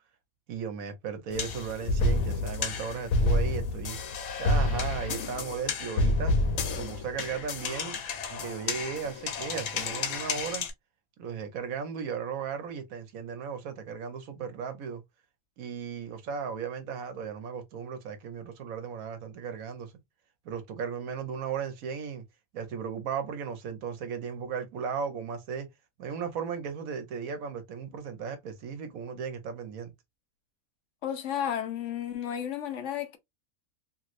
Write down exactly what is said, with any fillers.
Y yo me desperté y el celular en cien, que sabe cuántas horas estuvo ahí, estoy, ajá, ahí estaba molesto y ahorita lo puse a cargar también, y que yo llegué hace que, hace menos de una hora, lo dejé cargando y ahora lo agarro y está en cien de nuevo, o sea, está cargando súper rápido. Y, o sea, obviamente, ajá, todavía no me acostumbro, sabes que mi otro celular demoraba bastante cargándose, pero esto cargó en menos de una hora en cien y ya estoy preocupado porque no sé entonces qué tiempo calculado, cómo hacer. No hay una forma en que eso te, te diga cuando esté en un porcentaje específico, uno tiene que estar pendiente. O sea, mm, no hay una manera de que,